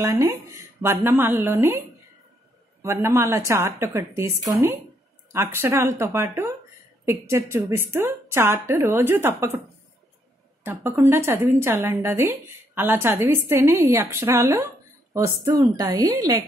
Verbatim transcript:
అలానే వర్ణమాలలోని వర్ణమాల చార్ట్ ఒకటి తీసుకొని అక్షరాలతో పాటు పిక్చర్ చూపిస్తూ చార్ట్ రోజు తప్పకుండా తప్పకుండా చదివించాలండి. అది అలా చదివిస్తేనే ఈ అక్షరాలు వస్తూ ఉంటాయి. లేక